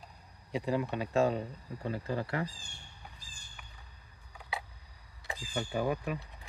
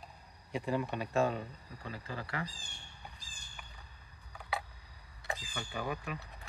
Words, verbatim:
Ya tenemos conectado el, el conector acá. Y falta otro.